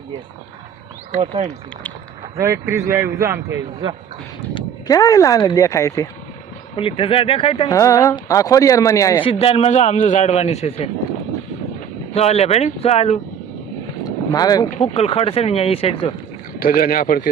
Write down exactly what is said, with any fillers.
તો ત્રણ જો એક ત્રીજું આવ્યું જો આમથી આવ્યું જો ક્યાં લાને દેખાય છે ઓલી ધજા દેખાય તને હા આ ખોડિયાર માં ની આયા સિદ્ધાર્થમાં જો આમ જો ઝાડવાની છે છે જો લે ભાઈ ચાલુ મારે ફૂકલ ખડ છે ને અહીંયા ઈ સાઈડ જો ધજા ને આ પર